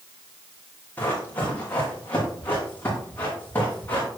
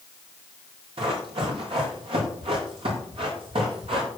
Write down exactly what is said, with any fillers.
(no speech)